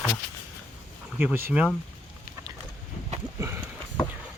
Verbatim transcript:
자, 여기 보시면